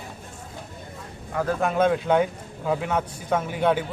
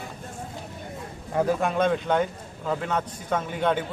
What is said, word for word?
आदर चांगला भेटला आहे. रॉबिन आजची चांगली गाडी